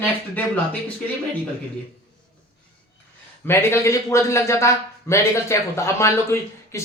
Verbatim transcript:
Next day बुलाते हैं किसके लिए, मेडिकल के लिए। मेडिकल के लिए पूरा दिन लग जाता, मेडिकल चेक होता। अब मान लो कोई